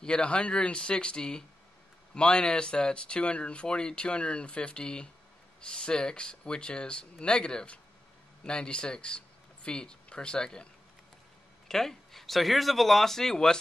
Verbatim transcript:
you get one hundred sixty minus, that's two hundred forty, two hundred fifty-six, which is negative ninety-six feet per second. Okay, so here's the velocity. What's